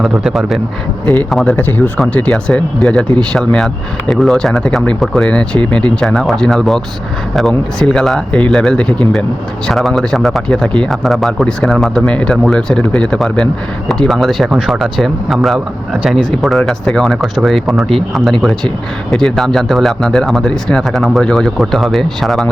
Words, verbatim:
ধরতে পারবেন। এই আমাদের কাছে হিউজ কোয়ান্টিটি আছে, দুই হাজার তিরিশ সাল মেয়াদ। এগুলো চায়না থেকে আমরা ইম্পোর্ট করে এনেছি, made in China, original box এবং সিলগালা এই লেভেল দেখে কিনবেন। সারা বাংলাদেশে আমরা পাঠিয়ে থাকি। আপনারা বারকোড স্ক্যানের মাধ্যমে এটার মূল ওয়েবসাইটে ঢুকে যেতে পারবেন। এটি বাংলাদেশে এখন শর্ট আছে। আমরা চাইনিজ ইম্পোর্টারের কাছ থেকে অনেক কষ্ট করে এই পণ্যটি আমদানি করেছি। এটির দাম জানতে হলে আপনাদের আমাদের স্ক্রিনে থাকা নম্বরে যোগাযোগ করতে হবে। সারা বাংলা